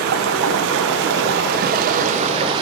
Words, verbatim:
(no speech)